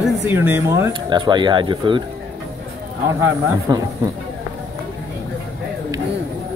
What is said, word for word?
I didn't see your name on it. That's why you hide your food? I don't hide my food.